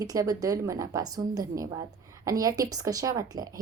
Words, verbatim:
घेतल्याबद्दल मनापासून धन्यवाद. आणि या टिप्स कशा वाटल्या